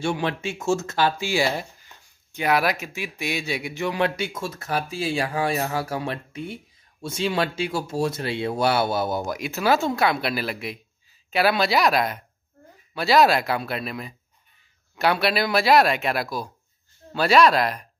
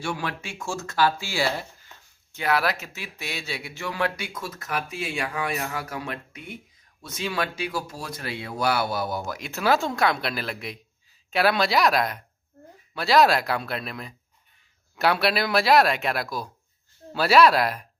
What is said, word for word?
जो मट्टी खुद खाती है, कियारा कितनी तेज है कि जो मट्टी खुद खाती है, यहाँ यहाँ का मट्टी उसी मट्टी को पोंछ रही है। वाह वाह वाह वाह, इतना तुम काम करने लग गई। कियारा मजा आ रहा है, मजा आ रहा है काम करने में, काम करने में मजा आ रहा है। कियारा को मजा आ रहा है।